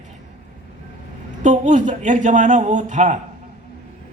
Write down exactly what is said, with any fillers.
तो उस एक ज़माना वो था